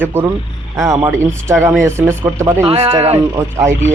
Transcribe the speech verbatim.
করুন। হ্যাঁ, আমার ইনস্টাগ্রামে এস এম এস করতে পারেন। Instagram ID